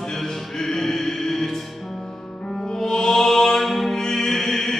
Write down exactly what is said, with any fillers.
geschieht.